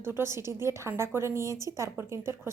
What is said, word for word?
দুটো সিটি দিয়ে ঠান্ডা করে নিয়েছি, তারপর কিন্তু